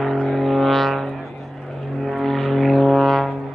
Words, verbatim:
(no speech)